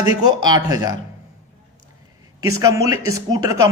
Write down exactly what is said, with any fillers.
अधिक हो आठ हजार। किसका मूल्य? स्कूटर का